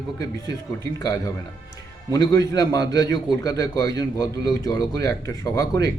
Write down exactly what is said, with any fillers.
পক্ষে বিশেষ কঠিন কাজ হবে না। মনে করেছিলাম মাদ্রাজে ও কলকাতায় কয়েকজন ভদ্রলোক জড়ো করে একটা সভা করে